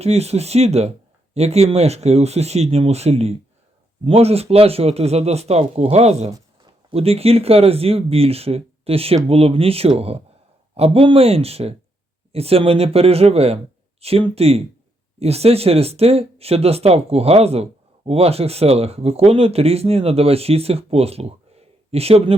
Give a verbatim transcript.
твій сусіда, який мешкає у сусідньому селі, може сплачувати за доставку газу у декілька разів більше, то ще було б нічого, або менше, і це ми не переживемо, чим ти. І все через те, що доставку газу у ваших селах виконують різні надавачі цих послуг. І щоб не